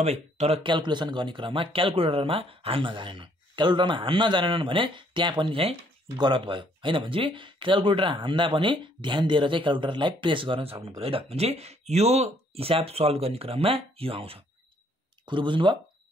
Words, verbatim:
सबै तर क्याल्कुलेसन गर्ने क्रममा क्याल्कुलेटरमा हान्न जानेनन् क्याल्कुलेटरमा हान्न जानेनन् भने त्यहाँ पनि चाहिँ गलत भयो हैन भन्छ क्याल्कुलेटर हान्दा पनि ध्यान दिएर चाहिँ क्याल्कुलेटरलाई प्रेस गर्न सक्नु पर्यो है त भन्छ यो हिसाब सल्भ गर्ने क्रममा यो आउँछ कुरो बुझ्नुभयो